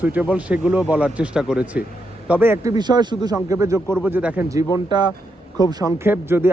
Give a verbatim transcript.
Suitable সেগুলো বলার চেষ্টা করেছি। তবে একটি বিষয় শুধু সংক্ষেপে যোগ করব যে দেখেন জীবনটা খুব সংক্ষেপ, যদি